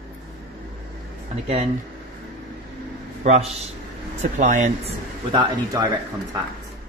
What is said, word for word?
And again, brush to client without any direct contact.